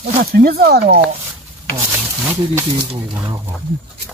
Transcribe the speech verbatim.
我操，什么字啊都？哦，什么 D D D 给我玩好。